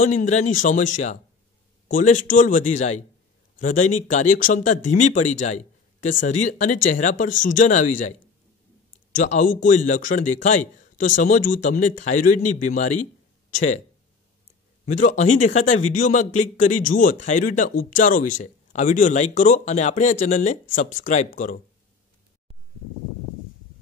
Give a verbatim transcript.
અનિદ્રાની સમસ્યા, કોલેસ્ટ્રોલ વધી જાય, હૃદયની કાર્યક્ષમતા ધીમી પડી જાય કે શરીર અને ચહેરા પર સૂજન આવી જાય. જો આવું કોઈ લક્ષણ દેખાય તો સમજવું તમને થાઇરોઇડની બીમારી છે. મિત્રો, અહીં દેખાતા વિડીયોમાં ક્લિક કરી જુઓ થાઇરોઇડના ઉપચારો વિશે. આ વિડીયો લાઇક કરો અને આપણે આ ચેનલને સબસ્ક્રાઇબ કરો.